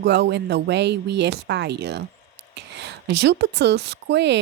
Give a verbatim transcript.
grow in the way we aspire. Jupiter square